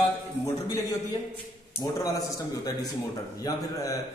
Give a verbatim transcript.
motor भी लगी होती है, मोटर वाला सिस्टम भी होता है, डीसी मोटर, या फिर